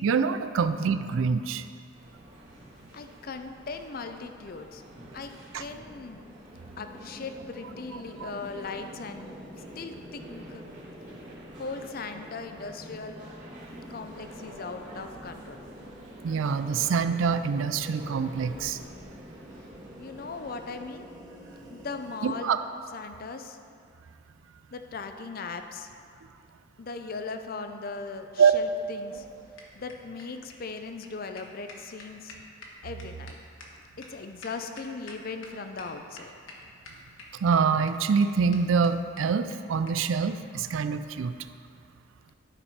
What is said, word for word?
You're not a complete Grinch. I contain multitudes. I can appreciate pretty li- uh, lights and still think whole Santa industrial complex is out of control. Yeah, the Santa Industrial Complex. You know what I mean? The Yeah, mall Santas, the tracking apps, the yellow on the shelf things that makes parents do elaborate scenes every night. It's exhausting even from the outside. uh, I actually think the elf on the shelf is kind of cute.